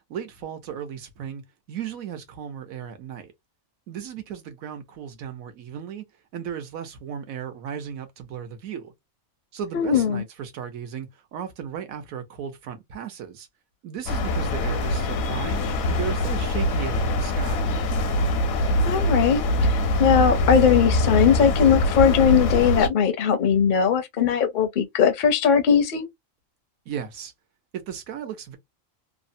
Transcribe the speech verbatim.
Late fall to early spring usually has calmer air at night. This is because the ground cools down more evenly and there is less warm air rising up to blur the view. So the best Hmm. nights for stargazing are often right after a cold front passes. This is because the air is still fine and there is less shaky air in the sky. All right. Now, are there any signs I can look for during the day that might help me know if the night will be good for stargazing? Yes, if the sky looks